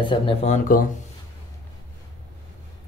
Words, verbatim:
ऐसे अपने फ़ोन को